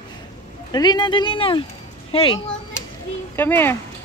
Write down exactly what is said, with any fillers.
Dali na, dali na. Hey, come here.